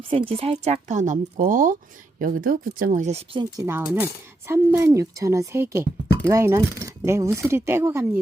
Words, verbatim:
십 센티미터 살짝 더 넘고 여기도 구 점 오에서 십 센티미터 나오는 삼만 육천 원 세 개. 이 아이는 내 우슬이 떼고 갑니다.